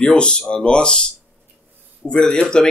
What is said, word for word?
Deus a nós, o verdadeiro também